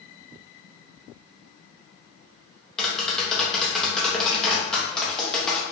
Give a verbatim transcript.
(no speech)